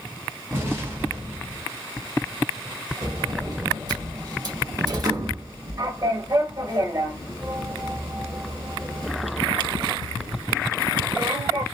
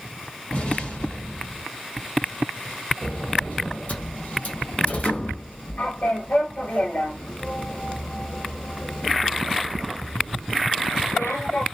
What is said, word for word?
Ascensor subiendo.